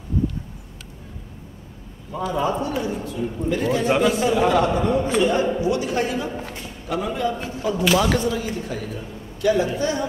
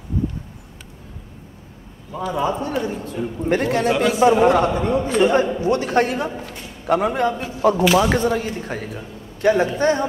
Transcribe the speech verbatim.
वहाँ रात नहीं लग रही मेरे कहने पे, एक बार वो रात नहीं होती है, वो दिखाइएगा कैमरा में आप भी, और घुमा के जरा ये दिखाइएगा क्या लगता है हम